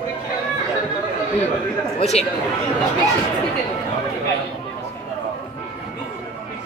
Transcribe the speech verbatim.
美味しい。